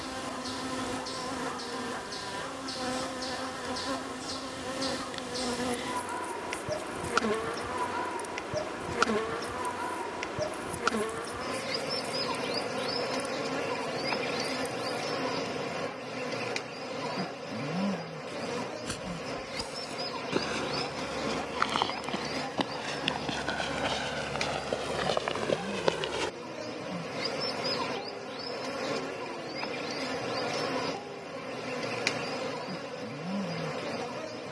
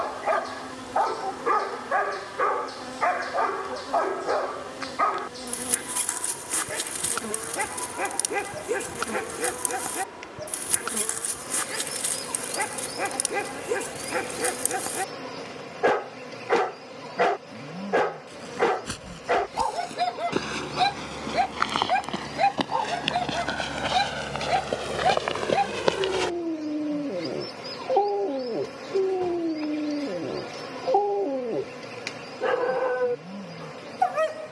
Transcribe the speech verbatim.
(no speech)